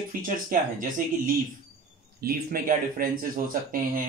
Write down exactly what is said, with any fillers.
features क्या है, जैसे कि लीफ लीफ में क्या डिफरेंसेस हो सकते हैं,